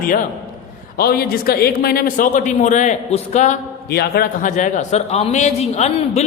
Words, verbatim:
दिया। और ये जिसका एक महीने में सौ का टीम हो रहा है उसका ये आंकड़ा कहाँ जाएगा सर? Amazing, unbelievable.